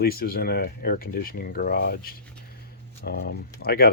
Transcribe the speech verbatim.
Lisa's in an air conditioning garage. Um, I got